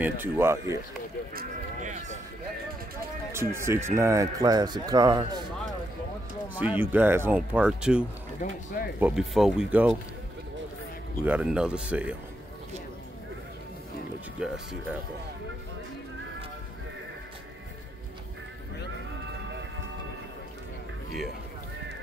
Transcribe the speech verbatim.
into out here. two sixty-nine classic cars. See you guys on part two. But before we go, we got another sale. Let me let you guys see that one. Yeah.